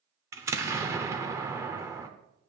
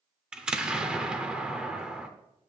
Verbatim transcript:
(no speech)